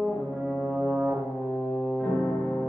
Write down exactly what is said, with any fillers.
(no speech)